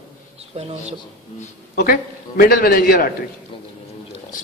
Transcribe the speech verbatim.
Spinal. Okay, middle meningeal artery.